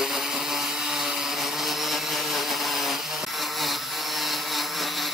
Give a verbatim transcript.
(no speech)